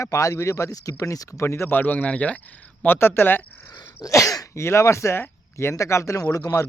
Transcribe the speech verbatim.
பாதி வீடியோ பார்த்து ஸ்கிப் பண்ணி ஸ்கிப் பண்ணி தான் பாடுவாங்கன்னு நினைக்கிறேன். மொத்தத்தில் இலவச எந்த காலத்துலையும் ஒழுக்கமாக